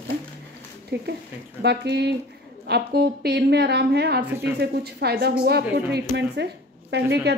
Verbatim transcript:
सकते हैं। ठीक है, बाकी आपको पेन में आराम है? आरसीटी से कुछ फायदा हुआ आपको ट्रीटमेंट से? पहले क्या